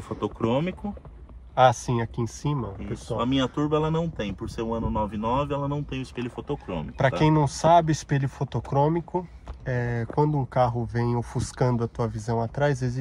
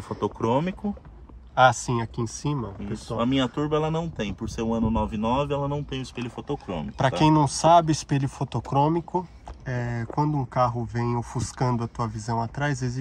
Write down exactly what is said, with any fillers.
fotocrômico. Ah, sim, aqui em cima, isso. Pessoal. A minha Turbo ela não tem, por ser um ano noventa e nove, ela não tem o espelho fotocrômico. Para tá? quem não sabe, espelho fotocrômico é quando um carro vem ofuscando a tua visão atrás, existe